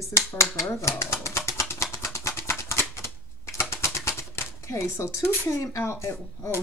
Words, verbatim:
This is for Virgo. Okay, so two came out at, oh,